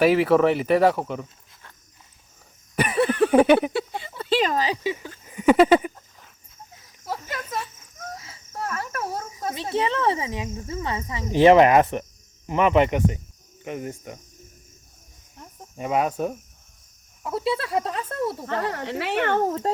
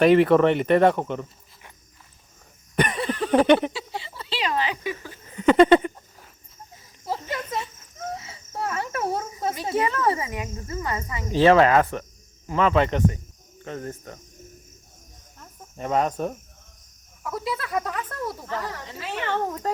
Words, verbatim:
ताई बी करू राहिली, ताई दाखव करू. मी केलं होतं आणि एकदा तुम्ही मला सांगितलं. या बाय असं मा पाय कसं आहे, कसं दिसतं या बाय असं. त्याचा हात असा होतो का? नाही होता